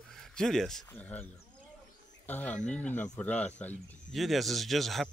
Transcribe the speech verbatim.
Julius. Uh, mimi na furaha zaidi. Julius is just happy.